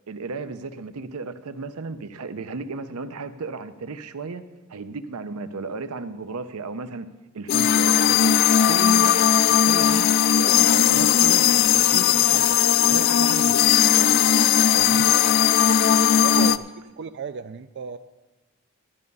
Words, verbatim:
القرايه بالذات لما تيجي تقرا كتاب مثلا بيخ- بيخليك ايه، مثلا لو انت حابب تقرا عن التاريخ شويه هيديك معلومات، ولا قريت عن الجغرافيا او مثلا الفيزياء او كده، كل ده الكتاب دي بتبقى معلومات كده بسيطه بسيطه، دي احلى حاجه في القرايه الصراحه. فاهمني؟ بالظبط، هو بتفيد في كل حاجة يعني. انت